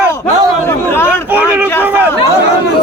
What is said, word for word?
No!